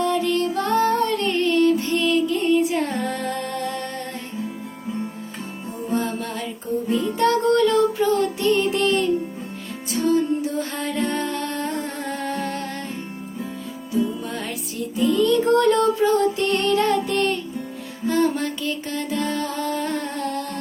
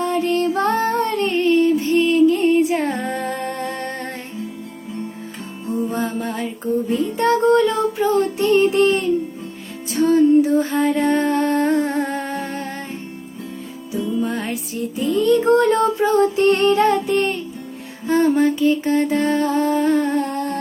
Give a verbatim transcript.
বারে বারে ভেঙে যায়। ও আমার কবিতাগুলো প্রতিদিন ছন্দ হারায়, তোমার স্মৃতিগুলো প্রতি রাতে আমাকে কাঁদায়।